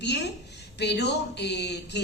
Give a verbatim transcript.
pie, pero eh, que